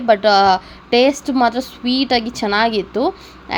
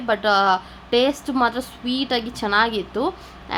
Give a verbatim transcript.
But taste ಮಾತ್ರ ಸ್ವೀಟಾಗಿ ಚೆನ್ನಾಗಿತ್ತು.